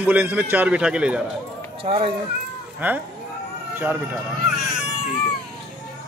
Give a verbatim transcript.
Ambulance में चार बिठा के ले जा रहा है। चार है हैं? चार बिठा रहा है। ठीक है।